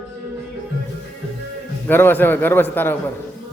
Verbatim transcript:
ગર્વ છે હવે, ગર્વ છે તારા ઉપર.